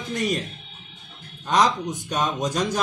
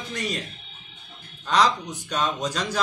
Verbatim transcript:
नहीं है, आप उसका वजन